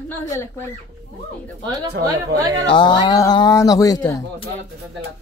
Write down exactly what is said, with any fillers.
No fui a la escuela. Mentira. Oiga, oiga, oiga. Ah, no fuiste.